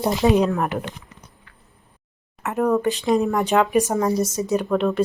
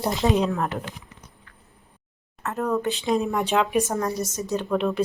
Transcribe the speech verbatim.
ಗೊತ್ತಾಗದೆ ಏನು ಮಾಡೋದು. ಅದು ಪ್ರಶ್ನೆ ನಿಮ್ಮ ಜಾಬ್ಗೆ ಸಂಬಂಧಿಸಿದ್ದಿರ್ಬೋದು,